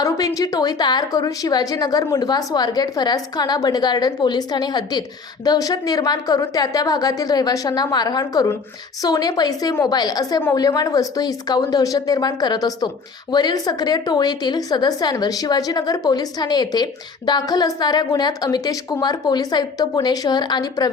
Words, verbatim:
आरोपींची टोळी तयार करून शिवाजीनगर, मुंढवा, स्वारगेट, फरासखाना, बंडगार्डन पोलीस ठाणे हद्दीत दहशत निर्माण करून त्या त्या भागातील रहिवाशांना मारहाण करून सोने, पैसे, मोबाईल असे मौल्यवान वस्तू हिसकावून दहशत निर्माण करत असतो। वरील सक्रिय टोळीतील सदस्यांवर शिवाजीनगर पोलीस ठाणे येथे दाखल असणाऱ्या गुन्ह्यात अमितेश कुमार, पोलीस आयुक्त पुणे शहर आणि